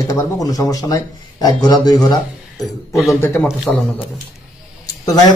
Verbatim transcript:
যেতে পারবো, কোনো সমস্যা নাই। এক ঘোড়া দুই ঘোড়া পর্যন্ত একটা মোটর চালানো যাবে। তো যাই